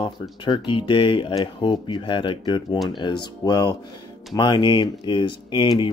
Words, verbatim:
For Turkey Day. I hope you had a good one as well. My name is Andy